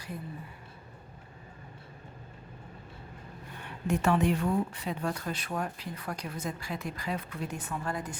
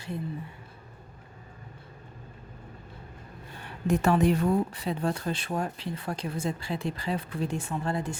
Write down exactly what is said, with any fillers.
Détendez-vous, faites votre choix, puis une fois que vous êtes prête et prêt, vous pouvez descendre à la description.